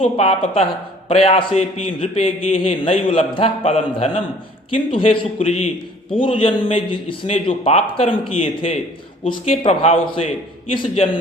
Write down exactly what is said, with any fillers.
पापतः प्रयासेपि नृपे गेहे नैव लब्धः पदम धनम। किंतु हे शुक्र जी, पूर्व जन्म में इसने जो पाप कर्म किए थे उसके प्रभाव से इस जन्म